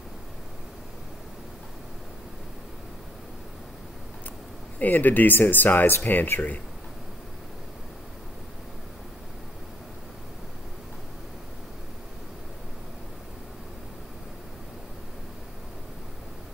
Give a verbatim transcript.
and a decent sized pantry.